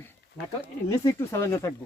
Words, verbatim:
নাটক নিচে একটু চালানো থাকবো।